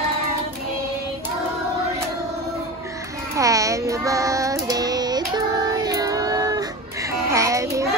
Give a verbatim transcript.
Happy birthday to you. Happy birthday.